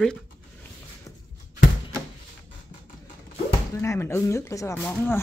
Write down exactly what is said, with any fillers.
Rip. Bữa nay mình ưng nhất là sẽ làm món